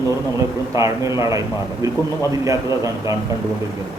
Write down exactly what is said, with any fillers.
തോറും നമ്മളെപ്പോഴും താഴ്മയുള്ള ആളായി മാറണം. ഇവർക്കൊന്നും അതില്ലാത്തത് അതാണ് കണ്ടുകൊണ്ടിരിക്കുന്നത്.